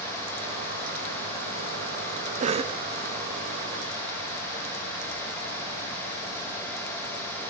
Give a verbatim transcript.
(no speech)